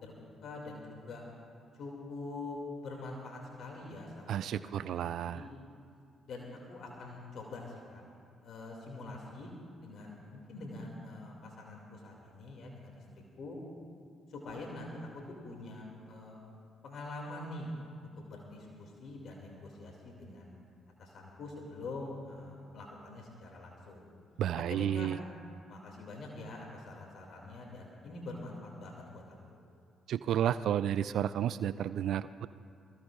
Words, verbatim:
terbuka dan juga cukup bermanfaat sekali ya Ah, saran dari Kakak syukurlah. tadi. Dan aku akan coba sih Kak, eee, simulasi dengan mungkin dengan, eee, pasanganku saat ini ya, dengan istriku, supaya nanti aku tuh punya, eee, pengalaman nih untuk berdiskusi dan negosiasi dengan atasanku sebelum, eee, melakukannya secara langsung. Oke deh Kak, Baik, makasih banyak ya atas saran-sarannya dan ini bermanfaat banget buat aku. syukurlah kalau dari suara kamu sudah terdengar